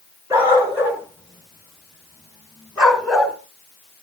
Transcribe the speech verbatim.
(no speech)